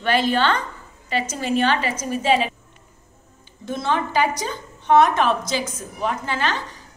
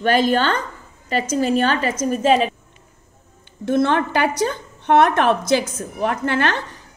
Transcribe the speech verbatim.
while you are touching, when you are touching with the electric. Do not touch hot objects. What nana?